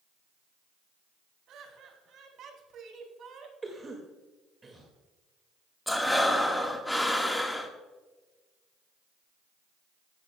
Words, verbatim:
That's pretty fun.